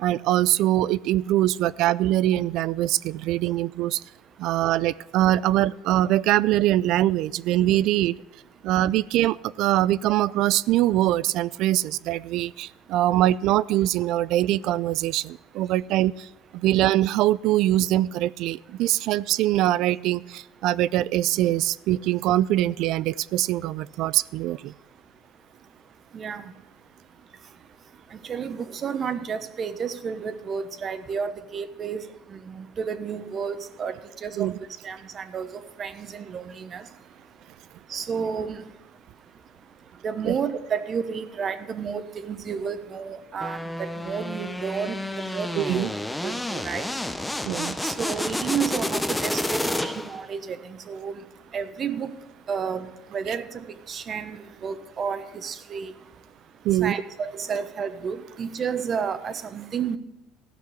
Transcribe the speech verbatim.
and also it improves vocabulary and language skill. Reading improves uh, like uh, our uh, vocabulary and language. When we read, uh, we came uh, we come across new words and phrases that we uh, might not use in our daily conversation. Over time, we learn how to use them correctly. This helps in uh, writing uh, better essays, speaking confidently, and expressing our thoughts clearly. Yeah. Actually, books are not just pages filled with words, right? They are the gateways mm, to the new worlds, uh, teachers of wisdoms, and also friends in loneliness. So, the Yeah. more that you read, right, the more things you will know, and the more you learn, the more brave you will be, right? So reading is one of the best way to gain knowledge, I think. So every book, uh, whether it's a fiction book or history, Hmm. science or the self-help book, teaches uh, us something